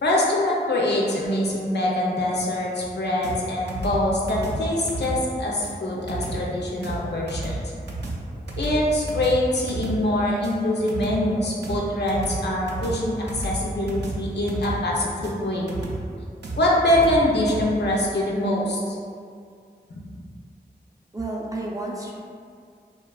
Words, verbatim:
Fresh to create amazing vegan desserts, breads, and balls that taste just as good as traditional versions. It's great seeing more inclusive menus. Food trends are pushing accessibility in a positive way. What vegan dish impressed you the most? Well, I once